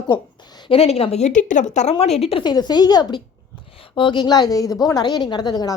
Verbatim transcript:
இருக்கும். ஏன்னா இன்றைக்கி நம்ம எடிட் நம்ம தரமான எடிட்டர் செய்த செய்க அப்படி. ஓகேங்களா? இது இது போக நிறைய இன்றைக்கி நடந்ததுங்கடா.